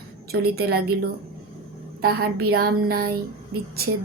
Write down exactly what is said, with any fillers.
চলিতে লাগিল। তাহার বিরাম নাই, বিচ্ছেদ